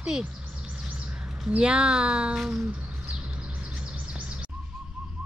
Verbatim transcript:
Yum.